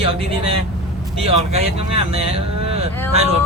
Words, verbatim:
ออกดีๆแน่ตีออกกระเฮ็ดงามๆแน่เออถ่ายรูป